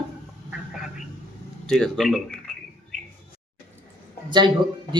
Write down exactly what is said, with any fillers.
ঠিক আছে, ধন্যবাদ। যাই হোক।